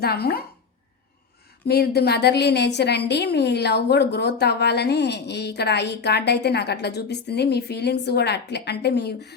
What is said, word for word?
దాము మీది motherly nature అండి, మీ love కూడా గ్రోత్ అవ్వాలని ఇక్కడ ఈ కార్డ్ అయితే నాకు అట్లా చూపిస్తుంది. మీ ఫీలింగ్స్ కూడా అట్లే, అంటే మీ